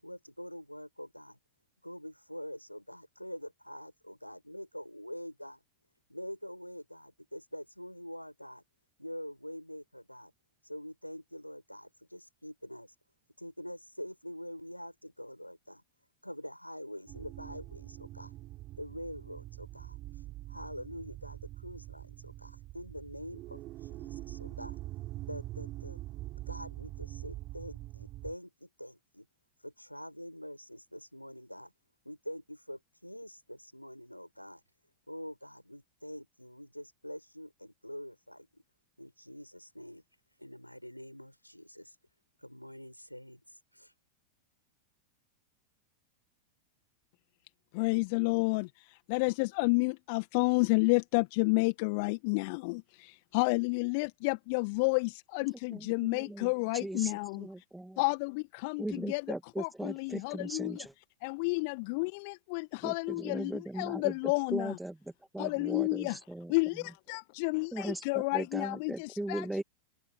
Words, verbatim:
where to go to work, oh God. Go before us, oh God. Clear the path, oh God. Make a way, God. Make a way, God, because that's who you are, God. You're a way maker, God. So we thank you, Lord God, for just keeping us, taking us safely where we have to go, Lord God. Cover the highways, the byways, oh God, the railroads, oh God. Hallelujah, God, the cruise lines, oh God. In the name of Jesus, oh God. Thank you, thank you for traveling mercies this morning, God. We thank you for peace this morning, oh God. Oh God, we thank you. We just bless you and glorify you. In Jesus' name, in the mighty name of Jesus. Good morning, saints. Praise the Lord. Let us just unmute our phones and lift up Jamaica right now. Hallelujah. Lift up your voice unto Jamaica right Jesus, now. Lord God. Father, we come We together corporately, hallelujah. And we in agreement with, hallelujah, Elder Lorna. Hallelujah. We lift up Jamaica right now. We dispatch